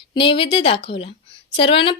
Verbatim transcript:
नैवेद्य दाखवला. सर्वांना